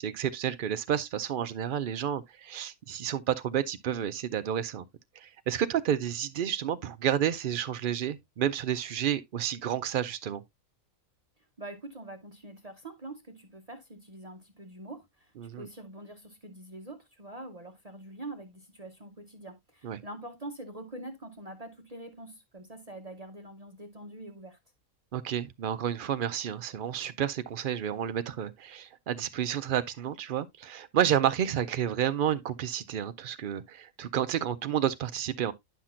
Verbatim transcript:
C'est exceptionnel que l'espace, de toute façon, en général, les gens, s'ils sont pas trop bêtes, ils peuvent essayer d'adorer ça, en fait. Est-ce que toi, tu as des idées justement pour garder ces échanges légers, même sur des sujets aussi grands que ça, justement? Bah écoute, on va continuer de faire simple, hein. Ce que tu peux faire, c'est utiliser un petit peu d'humour. Tu peux Mmh. aussi rebondir sur ce que disent les autres, tu vois, ou alors faire du lien avec des situations au quotidien. Ouais. L'important, c'est de reconnaître quand on n'a pas toutes les réponses. Comme ça, ça aide à garder l'ambiance détendue et ouverte. OK, bah, encore une fois, merci, hein. C'est vraiment super ces conseils, je vais vraiment les mettre, heu, à disposition très rapidement, tu vois? Moi, j'ai remarqué que ça crée vraiment une complicité, hein, tout ce que tout quand tu sais, quand tout le monde ose participer, hein.